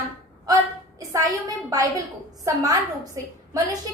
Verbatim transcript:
और ईसाइयों में बाइबल को समान रूप से मनुष्य